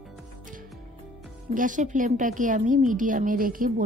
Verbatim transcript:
গ্যাসের ফ্লেমটাকে আমি মিডিয়ামে রেখে